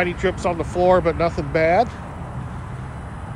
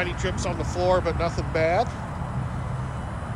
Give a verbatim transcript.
Tiny chips on the floor, but nothing bad.